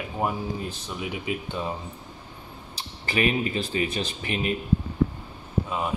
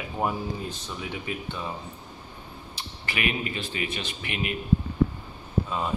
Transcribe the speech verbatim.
One is a little bit um, plain because they just paint it uh,